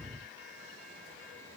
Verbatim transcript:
(no speech)